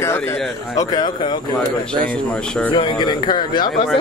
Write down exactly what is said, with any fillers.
okay, okay. Yet. Okay, okay, okay. I'm gonna go change my shirt. You ain't getting encouraged.